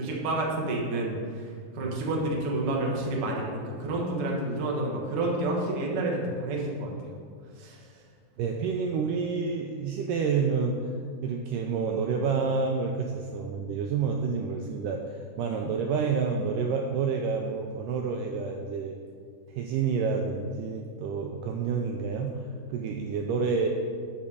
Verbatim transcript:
뮤직바 같은 데 있는 그런 직원들이 좀 음악을 확실히 많이 하니까 그런 분들한테 유명하다는 거, 그런 게 확실히 옛날에는 더 강했을 것 같아요. 네, 비님 우리 시대에는 이렇게 뭐 노래방을 거쳐서 오는데 요즘은 어떤지 모르겠습니다만 노래방에 가면 노래방, 노래가 뭐 번호로 해가 이제 태진이라든지 또 검령인가요? 그게 이제 노래